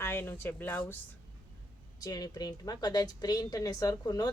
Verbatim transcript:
આ એનું છે બ્લાઉઝ ઝીણી પ્રિન્ટમાં. કદાચ પ્રિન્ટ અને સરખું ન